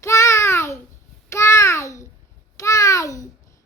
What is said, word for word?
Cai, cai, cai.